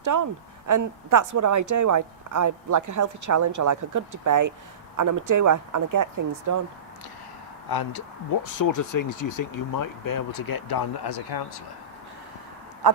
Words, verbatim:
on. And that's what I do. I, I like a healthy challenge, I like a good debate, and I'm a doer, and I get things done. And what sort of things do you think you might be able to get done as a councillor?